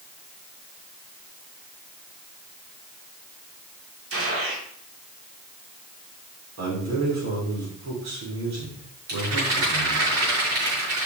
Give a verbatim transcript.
I'm very fond of books and music. My